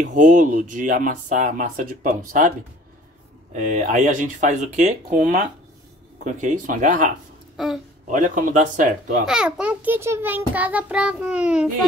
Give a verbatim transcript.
rolo de amassar massa de pão, sabe? É, aí a gente faz o quê? Com uma... Com o que é isso? Uma garrafa. Hum. Olha como dá certo, ó. É, com o que tiver em casa pra... Hum,